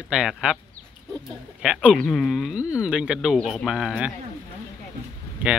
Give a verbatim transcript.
แตกครับแค่อึ้งดึงกระดูกออกมาแก